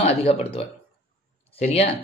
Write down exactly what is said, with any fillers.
அதிகப்படுத்துவார். சரியா?